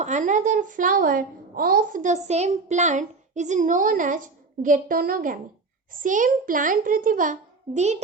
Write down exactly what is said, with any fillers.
Another flower of the same plant is known as geitonogamy. Same plant रे थिबा दीटा